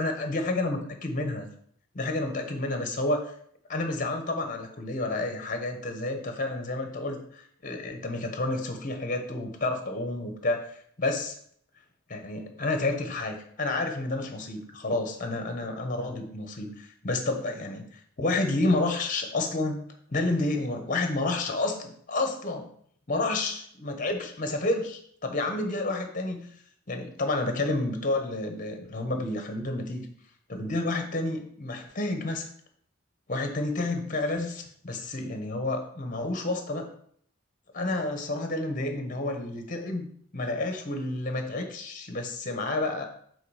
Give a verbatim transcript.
أنا دي حاجة أنا متأكد منها، دي حاجة أنا متأكد منها، بس هو أنا مش زعلان طبعًا على الكلية ولا أي حاجة، أنت زي أنت فعلًا زي ما أنت قُلت آآ أنت ميكاترونكس وفي حاجات وبتعرف تعوم وبتاع، بس يعني أنا تعبت في حاجة، أنا عارف إن ده مش نصيبي، خلاص أنا أنا أنا راضي بنصيبي، بس طب يعني واحد ليه ما راحش أصلًا، ده اللي مضايقني برضه، واحد ما راحش أصلًا، أصلًا ما راحش، ما تعبش، ما سافرش، طب يا عم ادّيها لواحد تاني، يعني طبعًا أنا باكلم بتوع ال ال اللي هم بيحددوا النتيجة، طب ادّيها لواحد تاني محتاج مثلًا، واحد تاني تعب فعلًا، بس يعني هو ما معهوش واسطة بقى. أنا الصراحة ده اللي مضايقني، إن هو اللي تعب ما لقاش، واللي ما تعبش بس معاه بقى